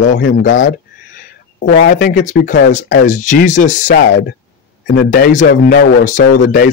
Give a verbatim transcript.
Elohim God? Well, I think it's because, as Jesus said, in the days of Noah, so the days